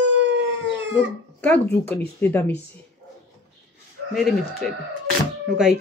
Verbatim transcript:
Lo gagzuknis dedamisi. Mere mixtები. Lo